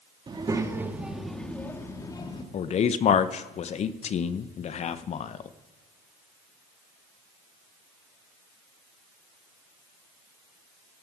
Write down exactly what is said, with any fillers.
Our day's march was eighteen and a half miles.